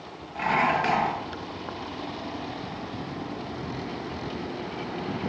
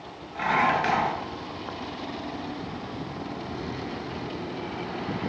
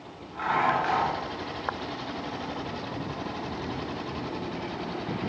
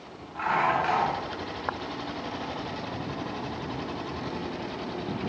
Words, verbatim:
(no speech)